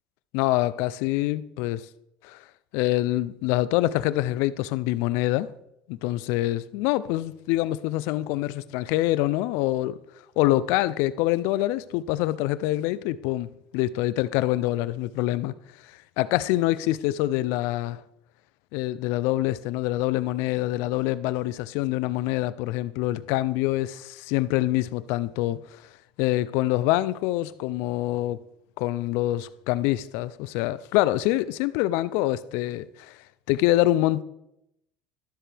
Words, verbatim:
No, acá sí, pues el- la- todas las tarjetas de crédito son bimoneda. Entonces, no, pues digamos, tú estás en un comercio extranjero, ¿no? O, o local que cobren dólares, tú pasas la tarjeta de crédito y pum, listo, ahí te el cargo en dólares, no hay problema. Acá sí no existe eso de la, eh, de la doble, este, ¿no? De la doble moneda, de la doble valorización de una moneda. Por ejemplo, el cambio es siempre el mismo, tanto eh, con los bancos como con los cambistas. O sea, claro, sí- siempre el banco este, te quiere dar un monto